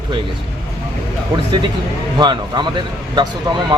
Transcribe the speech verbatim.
হয়ে গেছে। পরিস্থিতি কি ভয়ানক। আমাদের ব্যস্ততম